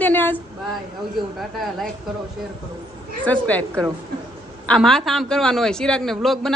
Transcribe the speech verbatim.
તેને આજ બાય આવજો ટાટા લાઈક કરો શેર કરો સબસ્ક્રાઇબ કરો આમ હાથ આમ કરવાનો હોય ચિરાગને વ્લોગ